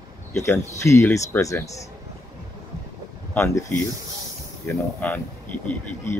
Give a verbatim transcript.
you can feel his presence on the field, you know, and he, he, he